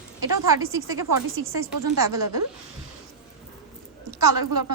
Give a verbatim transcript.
এটাও thirty six থেকে forty six size পর্যন্ত অ্যাভেলেবেল। কালারগুলো